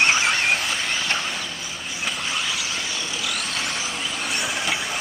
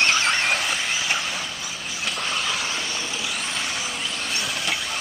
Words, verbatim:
(no speech)